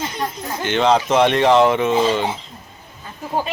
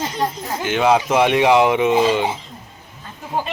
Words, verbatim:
हे आतो आली गावावरून.